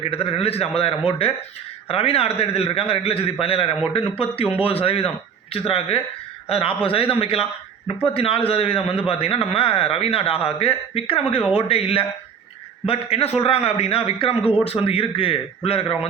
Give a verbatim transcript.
கிட்டத்தட்ட ரெண்டு லட்சத்தி ஐம்பதாயிரம் ஓட்டு. ரவீனா அடுத்த இடத்தில் இருக்காங்க, ரெண்டு லட்சத்தி பதினேழாயிரம் ஓட்டு. முப்பத்தி ஒம்பது சதவீதம் சித்ராவுக்கு, அது நாற்பது சதவீதம் வைக்கலாம். முப்பத்தி நாலு சதவீதம் வந்து பார்த்திங்கன்னா நம்ம ரவீனா டாகாவுக்கு. விக்ரமுக்கு ஓட்டே இல்லை. பட் என்ன சொல்கிறாங்க அப்படின்னா விக்ரமுக்கு ஓட்ஸ் வந்து இருக்குது, உள்ளே இருக்கிறவங்க